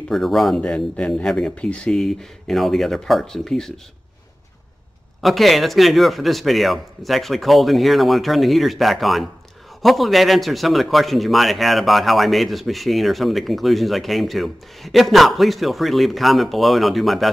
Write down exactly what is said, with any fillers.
cheaper to run than, than having a P C and all the other parts and pieces. Okay, that's going to do it for this video. It's actually cold in here and I want to turn the heaters back on. Hopefully that answered some of the questions you might have had about how I made this machine or some of the conclusions I came to. If not, please feel free to leave a comment below and I'll do my best